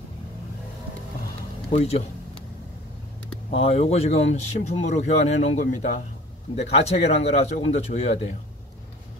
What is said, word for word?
아, 보이죠? 아, 요거 지금 신품으로 교환해 놓은 겁니다. 근데 가체결한 거라 조금 더 조여야 돼요.